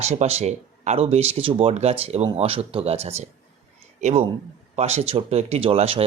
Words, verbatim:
আশেপাশে আরও বেশ কিছু বটগাছ এবং অশ্বত্থ গাছ আছে এবং পাশে ছোট্ট একটি জলাশয়